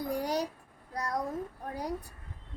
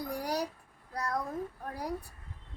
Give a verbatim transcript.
red, brown, orange.